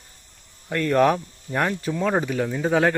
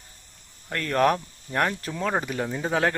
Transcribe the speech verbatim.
അയ്യോ, ഞാൻ ചുമ്മാ എടുത്തില്ല, നിന്റെ തലേ